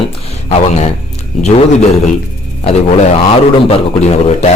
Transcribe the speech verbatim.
அவங்க ஜோதிடர்கள், அதே போல ஆருடம் பார்க்கக்கூடியவர்கள்,